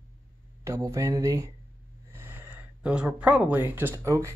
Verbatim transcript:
double vanity. Those were probably just oak